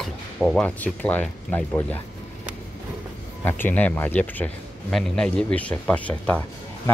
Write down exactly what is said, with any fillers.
ovaci klaja najbolja. Znači nema ljepše, meni najviše paše ta